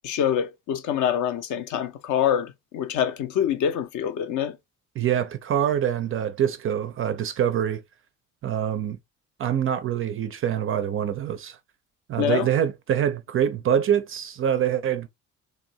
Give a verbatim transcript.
show that was coming out around the same time, Picard, which had a completely different feel, didn't it? Yeah, Picard and uh, Disco, uh, Discovery. Um, I'm not really a huge fan of either one of those. Uh, no? they, they had they had great budgets. Uh, they had